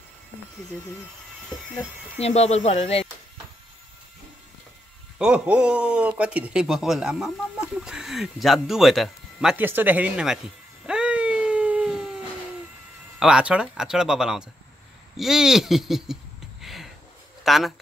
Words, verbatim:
यहाँ बबल भरेर ओहो कति धेरै बबल आमा आमा जादु भयो त माथि यस्तो देखाइदिनु न माथि अब हात छोडा हात छोडा बबल आउँछ ए ताना